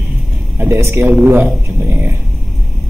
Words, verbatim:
ada S Q L dua contohnya ya.